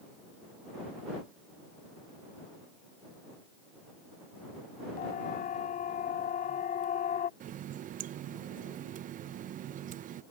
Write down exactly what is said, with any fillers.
(no speech)